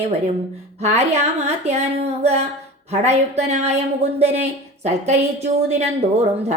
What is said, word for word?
വരും. ഭാര്യാമാത്യാനുക ഭടയുക്തനായ മുകുന്ദനെ സൽക്കരിച്ചു ദിനം തോറും